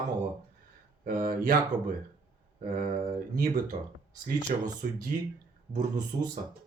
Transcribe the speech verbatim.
самого е, якоби, е, нібито слідчого судді Бурнусуса